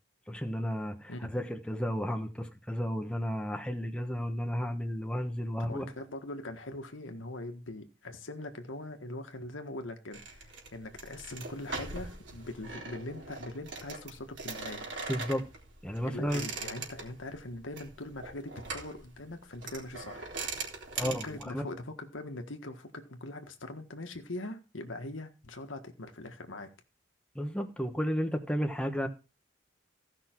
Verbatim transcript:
مش ان انا مم. هذاكر كذا وهعمل تاسك كذا وان انا هحل كذا وان انا هعمل وهنزل هو وهروح. الكتاب برضه اللي كان حلو فيه ان هو ايه بيقسم لك اللي هو اللي هو خل- زي ما بقول لك كده، انك تقسم كل حاجه بال... باللي انت باللي انت عايز توصله في النهايه. بالظبط. يعني ال... مثلا ال... يعني انت يعني انت عارف ان دايما طول ما الحاجه دي بتتصور قدامك فانت كده ماشي صح. اه فكك ده فوق وكمان. ده فكك بقى من النتيجه وفكك من كل حاجه، بس طالما انت ماشي فيها يبقى هي ان شاء الله هتكمل في الاخر معاك. بالظبط، وكل اللي انت بتعمل حاجه